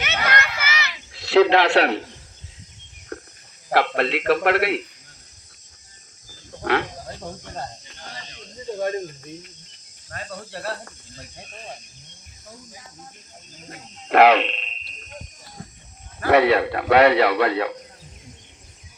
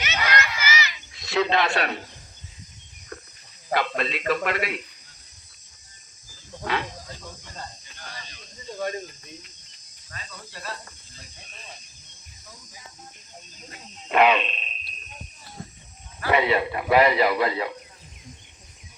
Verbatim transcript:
सिद्धासन। कब बल्ली कब पड़ गई? हाँ? आओ बैठ जाओ बैठ जाओ बैठ जाओ।